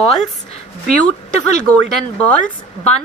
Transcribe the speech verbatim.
balls, beautiful golden balls, bunch